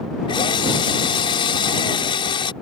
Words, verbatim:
(no speech)